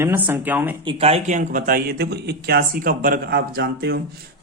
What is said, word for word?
निम्न संख्याओं में इकाई के अंक बताइए। देखो इक्यासी का वर्ग आप जानते हो